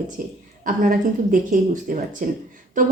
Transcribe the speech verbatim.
হয়েছে, আপনারা কিন্তু দেখেই বুঝতে পারছেন। তবে